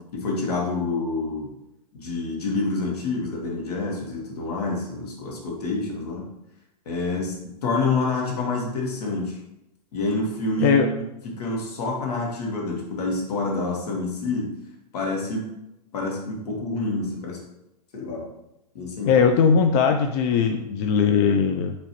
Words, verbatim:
que foi tirado de, de livros antigos, da Bene Gesserit e tudo mais, as, as quotations lá, é, tornam a narrativa mais interessante. E aí no filme, é. ficando só com a narrativa da, tipo, da história da ação em si, parece, parece um pouco ruim, assim, parece, sei lá. É, eu tenho vontade de, de ler